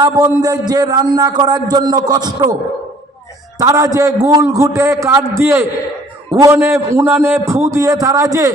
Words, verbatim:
বোনদের যে রান্না করার জন্য কষ্ট, তারা যে গুল ঘুটে কাঠ দিয়ে উনানে উনানে ফু দিয়ে তারা যে